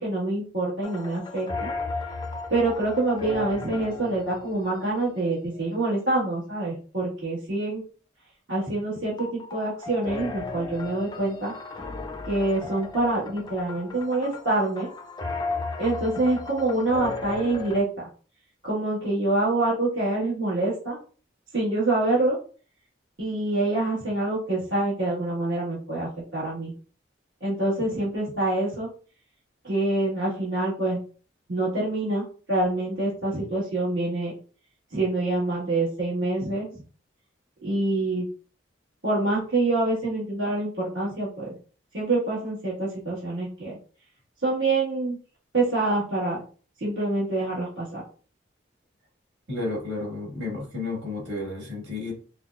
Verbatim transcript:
que no me importa y no me afecta, pero creo que más bien a veces eso les da como más ganas de, de seguir molestando, ¿sabes? Porque siguen haciendo cierto tipo de acciones, lo cual yo me doy cuenta que son para literalmente molestarme. Entonces es como una batalla indirecta, como que yo hago algo que a ellas les molesta sin yo saberlo y ellas hacen algo que saben que de alguna manera me puede afectar a mí. Entonces siempre está eso que al final pues no termina. Realmente esta situación viene siendo ya más de seis meses y por más que yo a veces no entiendo la importancia, pues siempre pasan ciertas situaciones que son bien pesadas para simplemente dejarlas pasar. Claro, claro, me me imagino cómo te debes sentir.